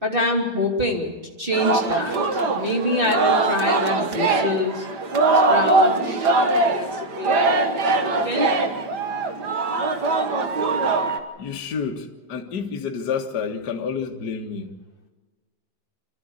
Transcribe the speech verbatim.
But I'm hoping to change that. Maybe I will try that Brussels sprout. You should, and if it's a disaster, you can always blame me.